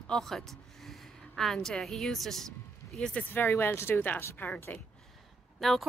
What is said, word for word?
Ochad, and uh, he used it, he used this very well to do that apparently. Now, of course,